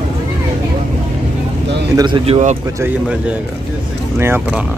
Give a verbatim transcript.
इधर से जो आपको चाहिए मिल जाएगा, नया पुराना।